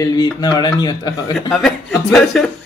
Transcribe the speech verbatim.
इतना बड़ा नहीं होता। अबे